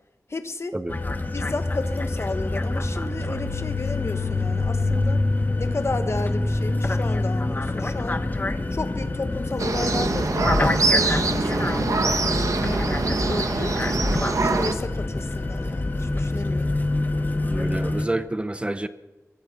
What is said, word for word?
Hepsi Tabii. bizzat katılım sağlıyorlar ama şimdi öyle bir şey göremiyorsun yani. Aslında ne kadar değerli bir şeymiş şu anda anlıyorsun. Şu an çok büyük toplumsal olaylar var. Oysa katılsınlar yani. Hiç düşünemiyorum. Öyle, özellikle de mesela